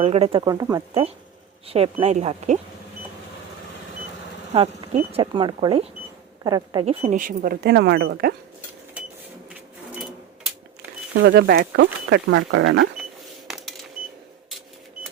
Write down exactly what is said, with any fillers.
ಒಳಗಡೆ ತಗೊಂಡು ಮತ್ತೆ ಶೇಪ್ನ ಇಲ್ಲಿ ಹಾಕಿ ಹಾಕಿ ಚೆಕ್ ಮಾಡ್ಕೊಳ್ಳಿ. ಕರೆಕ್ಟಾಗಿ ಫಿನಿಶಿಂಗ್ ಬರುತ್ತೆ ನಾವು ಮಾಡುವಾಗ. ಇವಾಗ ಬ್ಯಾಕು ಕಟ್ ಮಾಡ್ಕೊಳ್ಳೋಣ.